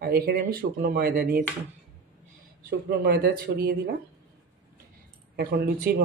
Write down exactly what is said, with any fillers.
আর এখানে আমি শুকনো ময়দা নিয়েছি, শুকনো ময়দা ছড়িয়ে দিলাম। এখন লুচির